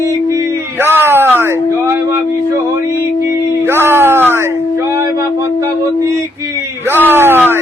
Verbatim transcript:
জয় জয় মা বিশ্বহরি কি জয় জয় মা পদ্মাবতী কি জয়।